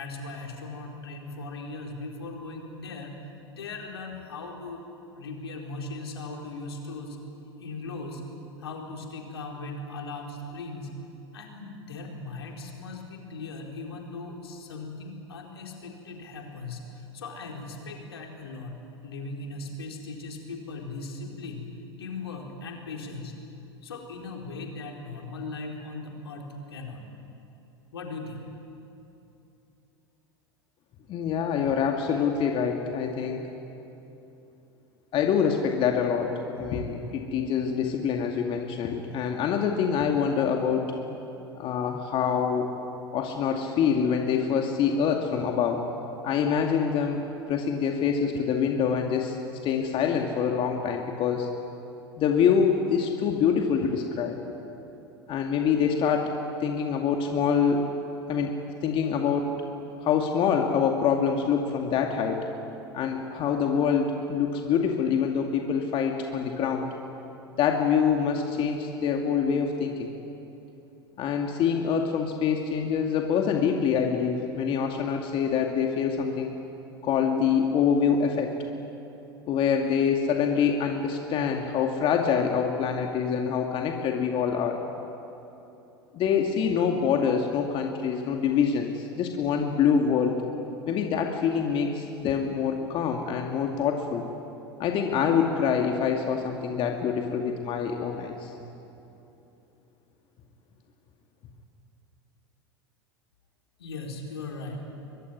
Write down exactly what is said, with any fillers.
That's why astronauts train for years before going there. They learn how to repair machines, how to use tools in gloves, how to stay calm when alarms rings, and their minds must be clear even though something unexpected happens. So I respect that a lot. Living in a space teaches people discipline, teamwork, and patience. So in a way that normal life on the earth cannot. What do you think? Yeah, you're absolutely right. I think I do respect that a lot. I mean, it teaches discipline, as you mentioned. And another thing I wonder about uh, how astronauts feel when they first see Earth from above. I imagine them pressing their faces to the window and just staying silent for a long time because the view is too beautiful to describe. And maybe they start thinking about small, I mean, thinking about how small our problems look from that height and how the world looks beautiful even though people fight on the ground. That view must change their whole way of thinking. And seeing Earth from space changes a person deeply, I believe. Many astronauts say that they feel something called the overview effect, where they suddenly understand how fragile our planet is and how connected we all are. They see no borders, no countries, no divisions, just one blue world. Maybe that feeling makes them more calm and more thoughtful. I think I would cry if I saw something that beautiful with my own eyes. Yes, you are right.